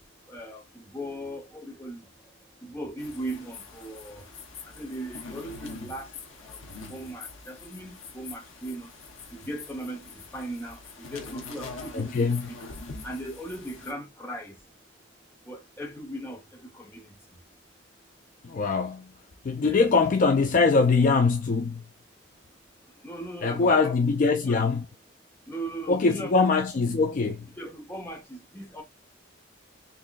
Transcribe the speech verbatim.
uh, football, what do you call it, football being going on for, I think they, they always say the last um, football match. There's so many football matches going on. You get tournament to the final, you get to do okay. And there's always the grand prize for every winner of every community. Wow. Do, do they compete on the size of the yams too? No, no, no. Like who has the biggest yam? No, no, no. Okay, football matches. Okay. Yeah, football matches. This